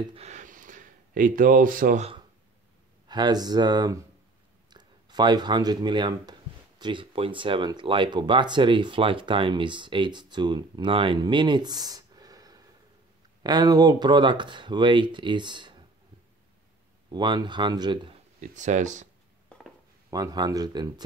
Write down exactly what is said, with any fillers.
It also has um, five hundred milliamp three point seven LiPo battery. Flight time is eight to nine minutes, and whole product weight is one hundred, it says one hundred ten